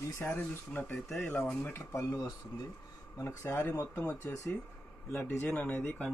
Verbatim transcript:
ఈ శారీ చూసుకున్నట్టయితే ఇలా వన్ మీటర్ పళ్ళు వస్తుంది. మనకు శారీ మొత్తం వచ్చేసి ఇలా డిజైన్ అనేది